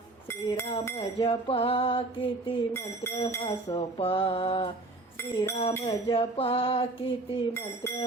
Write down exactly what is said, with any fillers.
श्रीराम जपा किती मंत्र हा सोपा, श्रीराम जपा किती मंत्र